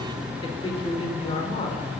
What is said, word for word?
if we can be beyond law.